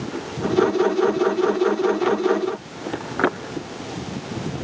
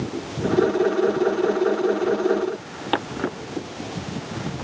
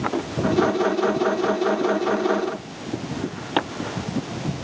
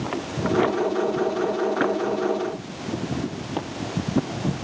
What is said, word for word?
(no speech)